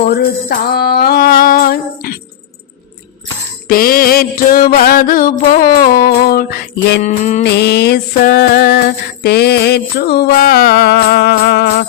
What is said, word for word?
ஒரு தாய் தேற்றுவது போல் என் நேசர் தேற்றுவார்.